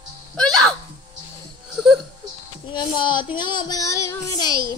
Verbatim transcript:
Tingnan mo, tingnan mo, panoorin mo, Miray.